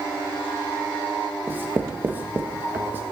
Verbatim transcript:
(no speech)